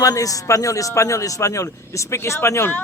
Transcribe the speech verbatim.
Espanyol, Espanyol, Espanyol. Speak Espanyol.